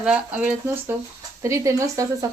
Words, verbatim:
वेळच नसतो, तरी ते मस्त असं